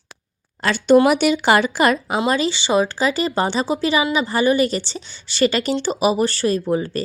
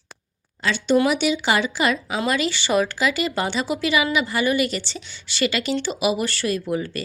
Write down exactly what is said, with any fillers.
আর তোমাদের কার কার আমার এই শর্টকাটে বাঁধাকপি রান্না ভালো লেগেছে সেটা কিন্তু অবশ্যই বলবে।